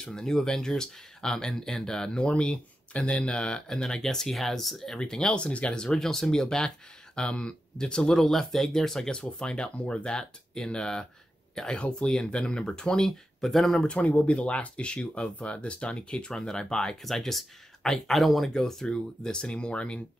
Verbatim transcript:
from the New Avengers, um, and and uh, Normie, and then uh, and then I guess he has everything else, and he's got his original symbiote back. Um, it's a little left vague there, so I guess we'll find out more of that in uh, I hopefully in Venom number twenty. But Venom number twenty will be the last issue of uh, this Donny Cates run that I buy, because I just I I don't want to go through this anymore. I mean,